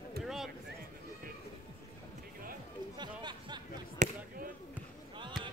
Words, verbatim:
You're up.